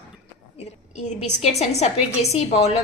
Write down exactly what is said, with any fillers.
ఈ బిస్కెట్స్ అన్ని సపరేట్ చేసి ఈ బౌల్లో